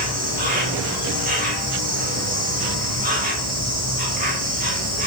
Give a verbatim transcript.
(no speech)